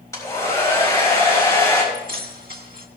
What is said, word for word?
(no speech)